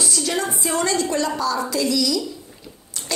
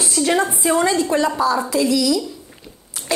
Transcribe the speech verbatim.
ossigenazione di quella parte lì